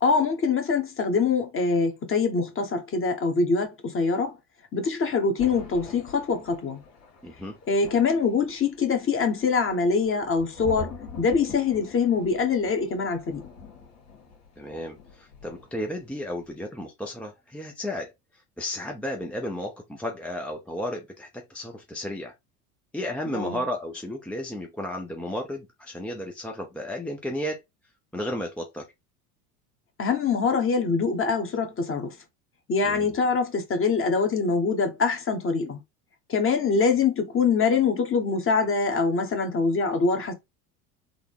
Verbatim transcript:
آه، ممكن مثلًا تستخدموا آآ كُتيب مختصر كده أو فيديوهات قصيرة بتشرح الروتين والتوثيق خطوة بخطوة. اهم. آآ كمان وجود sheet كده فيه أمثلة عملية أو صور، ده بيسهّل الفهم وبيقلل العبء كمان على الفريق. تمام. طب الكتيبات دي أو الفيديوهات المختصرة هي هتساعد، بس ساعات بقى بنقابل مواقف مفاجأة أو طوارئ بتحتاج تصرف تسريع. إيه أهم آه. مهارة أو سلوك لازم يكون عند الممرض عشان يقدر يتصرف بأقل إمكانيات من غير ما يتوتر؟ أهم مهارة هي الهدوء بقى وسرعة التصرُّف، يعني إمم. تعرف تستغل الأدوات الموجودة بأحسن طريقة. كمان لازم تكون مرِن وتطلب مساعدة أو مثلًا توزيع أدوار حسب